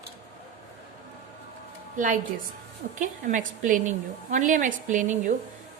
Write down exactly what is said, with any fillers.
like this. Okay, I'm explaining you only I'm explaining you